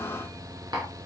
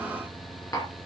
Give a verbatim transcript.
(no speech)